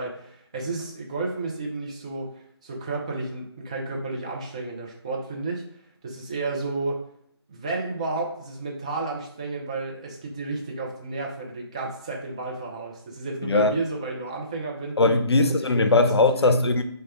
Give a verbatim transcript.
Es ist, Golfen ist eben nicht so, so körperlich, kein körperlich anstrengender Sport, finde ich. Das ist eher so, wenn überhaupt, ist es mental anstrengend, weil es geht dir richtig auf den Nerv, wenn du die ganze Zeit den Ball verhaust. Das ist jetzt nur ja. bei mir so, weil ich noch Anfänger bin. Aber wie ist das, wenn du den Ball verhaust, hast du irgendwie